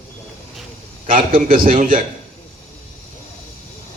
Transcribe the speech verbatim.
कार्यक्रम के संयोजक